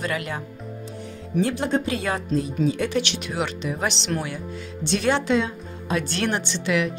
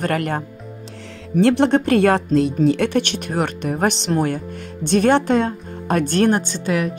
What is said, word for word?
февраля. Неблагоприятные дни – это четвёртое, восьмое, девятое, одиннадцатое